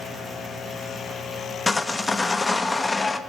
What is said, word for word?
(no speech)